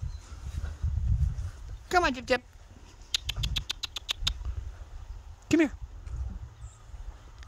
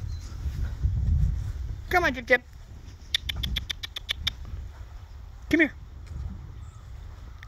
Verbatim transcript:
Come on, Jip Jip. Come here.